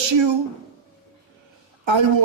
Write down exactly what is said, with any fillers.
you. I